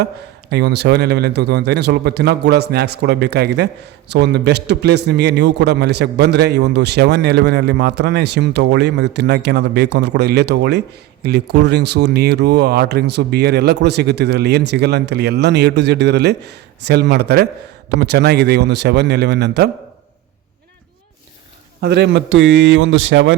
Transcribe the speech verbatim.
ಈ ಒಂದು seven eleven ಅಂತ ತೊಗೊಳ್ತೀನಿ. ಸ್ವಲ್ಪ ತಿನ್ನೋಕೆ ಕೂಡ ಸ್ನ್ಯಾಕ್ಸ್ ಕೂಡ ಬೇಕಾಗಿದೆ. ಸೊ ಒಂದು ಬೆಸ್ಟ್ ಪ್ಲೇಸ್ ನಿಮಗೆ, ನೀವು ಕೂಡ ಮಲೇಷ್ಯಾಕ್ಕೆ ಬಂದರೆ ಈ ಒಂದು ಸೆವೆನ್ ಎಲೆವೆನಲ್ಲಿ ಮಾತ್ರನೇ ಸಿಮ್ ತೊಗೊಳ್ಳಿ. ಮತ್ತು ತಿನ್ನೋಕೆ ಏನಾದರೂ ಬೇಕು ಅಂದರೂ ಕೂಡ ಇಲ್ಲೇ ತೊಗೊಳ್ಳಿ. ಇಲ್ಲಿ ಕೂಲ್ ಡ್ರಿಂಕ್ಸು, ನೀರು, ಹಾಟ್ ಡ್ರಿಂಕ್ಸು, ಬಿಯರ್ ಎಲ್ಲ ಕೂಡ ಸಿಗುತ್ತೆ ಇದರಲ್ಲಿ. ಏನು ಸಿಗಲ್ಲ ಅಂತೇಳಿ ಎಲ್ಲನೂ ಎ ಟು ಜೆಡ್ ಇದರಲ್ಲಿ ಸೆಲ್ ಮಾಡ್ತಾರೆ. ತುಂಬ ಚೆನ್ನಾಗಿದೆ ಈ ಒಂದು ಸೆವೆನ್ ಎಲೆವೆನ್ ಅಂತ. ಆದರೆ ಮತ್ತು ಈ ಒಂದು ಸೆವೆನ್